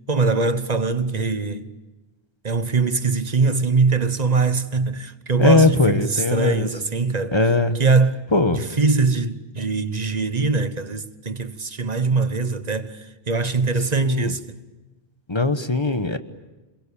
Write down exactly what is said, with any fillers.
Pô, mas agora eu tô falando que é um filme esquisitinho, assim, me interessou mais. Porque eu É, gosto de pô, filmes ele tem estranhos, umas. assim, cara, que É, é pô, difíceis de, de digerir, né? Que às vezes tem que assistir mais de uma vez até. Eu acho interessante sim. isso. Não, sim.